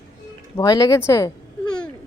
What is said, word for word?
ভয় লেগেছে?